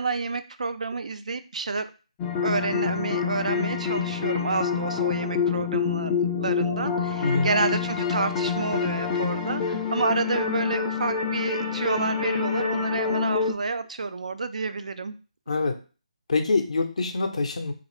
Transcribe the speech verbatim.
yemek programı izleyip bir şeyler öğrenemeye öğrenmeye çalışıyorum az da olsa o yemek programlarından. Hı hı. Genelde çünkü tartışma oluyor hep orada ama arada bir böyle ufak bir tüyolar veriyorlar. Onları hemen hafızaya atıyorum orada diyebilirim. Evet. Peki yurt dışına taşınma